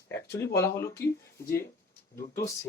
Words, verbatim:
actually বলা হলো কি যে দুটো